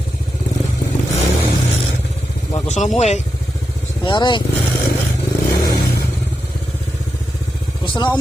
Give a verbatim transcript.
Baka gusto na umuwi. Mayari. Gusto na umuwi.